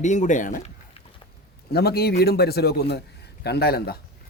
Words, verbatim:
ഇടിയും കൂടെയാണ്. നമുക്ക് ഈ വീടും പരിസരമൊക്കെ ഒന്ന് കണ്ടാലെന്താ?